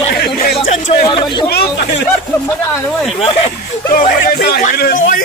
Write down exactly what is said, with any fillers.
ฉันโชว์มันก็ไม่ได้ด้วยก็ไม่ได้ถ่ายไปเลย